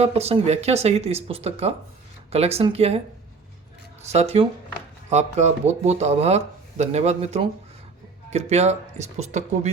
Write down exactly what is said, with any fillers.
प्रसंग व्याख्या सहित इस पुस्तक का कलेक्शन किया है। साथियों, आपका बहुत बहुत आभार, धन्यवाद मित्रों। कृपया इस पुस्तक को भी